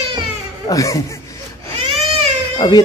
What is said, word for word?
अभी